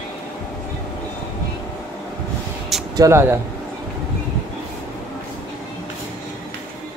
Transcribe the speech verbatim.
चल आ जा।